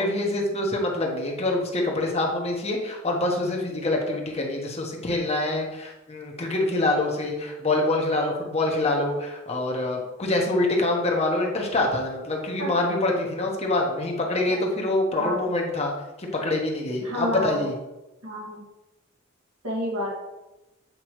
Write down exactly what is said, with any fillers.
इसमें उसे मतलब नहीं है, केवल उसके कपड़े साफ होने चाहिए और बस उसे फिजिकल एक्टिविटी करनी है, जैसे उसे खेलना है, क्रिकेट खिला लो उसे, वॉलीबॉल खिला लो, फुटबॉल खिला लो और कुछ ऐसे उल्टे काम करवा लो। इंटरेस्ट आता था मतलब, क्योंकि मार भी पड़ती थी ना उसके बाद, नहीं पकड़े गए तो फिर वो प्राउड मोमेंट था कि पकड़े भी नहीं गई। आप हाँ, बताइए। हाँ, सही बात।